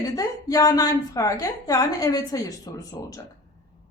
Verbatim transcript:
de Ja, Nein Frage yani evet hayır sorusu olacak.